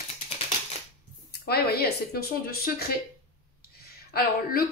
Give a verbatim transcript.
Ouais, vous voyez, il y a cette notion de secret. Alors, le